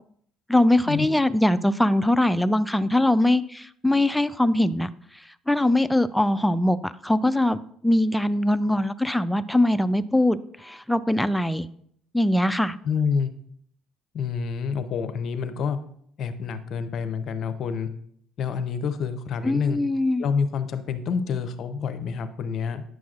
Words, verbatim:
เราไม่ค่อยได้อยากอยากจะฟังเท่าไร แล้วบางครั้งถ้าเราไม่ ไม่ให้ความเห็นน่ะ ถ้าเราไม่เออออหอมหมกอะ เขาก็จะมีการงอน ๆ แล้วก็ถามว่า "ทำไมเราไม่พูด เราเป็นอะไร?" อย่างเงี้ยค่ะ อืม อืม โอ้โฮ อันนี้มันก็แอบหนักเกินไปเหมือนกันนะคุณ แล้วอันนี้ก็คือขอถามอืนิดหนึ่ง เราม มีความจำเป็นต้องเจอเขาบ่อยไหมครับคนเนี้ย?